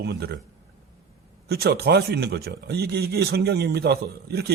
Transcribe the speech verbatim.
부분들을. 그렇죠. 더 할 수 있는 거죠. 이게, 이게 성경입니다. 이렇게